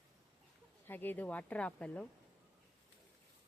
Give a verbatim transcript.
ಹಾಗೆ ಇದು water apple.